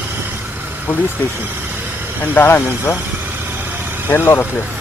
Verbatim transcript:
police station, and Dana means the hell or a place.